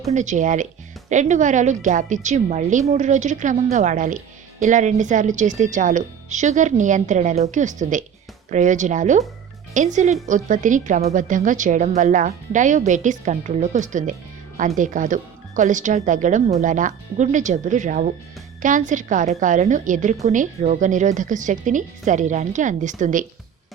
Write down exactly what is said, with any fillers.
లేకుండా చేయాలి. రెండు వారాలు గ్యాప్ ఇచ్చి మళ్ళీ మూడు రోజులు క్రమంగా వాడాలి. ఇలా రెండుసార్లు చేస్తే చాలు, షుగర్ నియంత్రణలోకి వస్తుంది. ప్రయోజనాలు: ఇన్సులిన్ ఉత్పత్తిని క్రమబద్ధంగా చేయడం వల్ల డయాబెటీస్ కంట్రోల్లోకి వస్తుంది. అంతేకాదు, కొలెస్ట్రాల్ తగ్గడం మూలాన గుండె జబ్బులు రావు. క్యాన్సర్ కారకాలను ఎదుర్కొనే రోగనిరోధక శక్తిని శరీరానికి అందిస్తుంది.